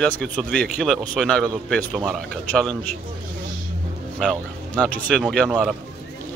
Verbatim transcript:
Pljeskavicu od dvije kile, osvoji nagradu od petsto maraka. Challenge. Evo ga. Znači, sedmog januara